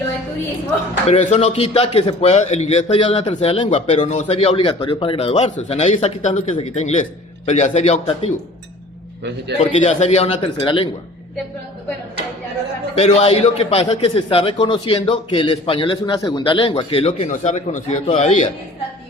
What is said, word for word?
de turismo. Pero eso no quita que se pueda, el inglés sería una tercera lengua, pero no sería obligatorio para graduarse. O sea, nadie está quitando que se quite inglés, pero ya sería optativo. Porque ya sería una tercera lengua. De pronto, bueno, ya pero ahí lo que pasa es que se está reconociendo que el español es una segunda lengua, que es lo que no se ha reconocido todavía.